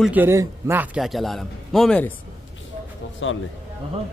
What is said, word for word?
Pul kerak, naqd akalarim. Nomeringiz? to'qsonlik. Aha.